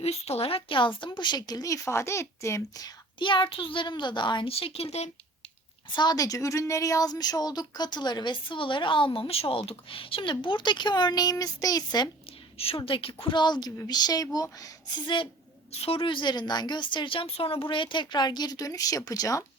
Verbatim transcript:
üst olarak yazdım. Bu şekilde ifade ettim. Diğer tuzlarımda da aynı şekilde sadece ürünleri yazmış olduk. Katıları ve sıvıları almamış olduk. Şimdi buradaki örneğimizde ise şuradaki kural gibi bir şey bu. Size soru üzerinden göstereceğim. Sonra buraya tekrar geri dönüş yapacağım.